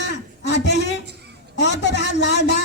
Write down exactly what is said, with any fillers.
आते हैं और तो रहा लाल